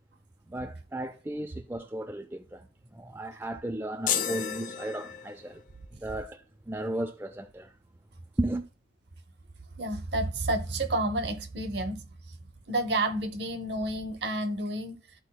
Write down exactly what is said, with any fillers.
But practice, it was totally different. You know, I had to learn a whole new side of myself that nervous presenter. Yeah, that's such a common experience. The gap between knowing and doing